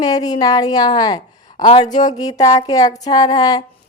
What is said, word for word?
मेरी नाड़ियां हैं और जो गीता के अक्षर हैं